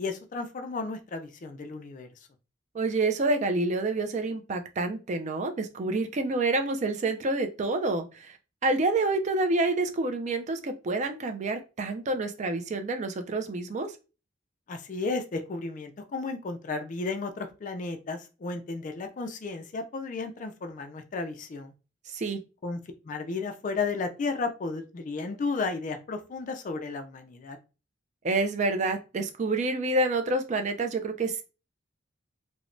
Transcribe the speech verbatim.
y eso transformó nuestra visión del universo. Oye, eso de Galileo debió ser impactante, ¿no? Descubrir que no éramos el centro de todo. Al día de hoy todavía hay descubrimientos que puedan cambiar tanto nuestra visión de nosotros mismos. Así es, descubrimientos como encontrar vida en otros planetas o entender la conciencia podrían transformar nuestra visión. Sí. Confirmar vida fuera de la Tierra pondría en duda ideas profundas sobre la humanidad. Es verdad, descubrir vida en otros planetas yo creo que es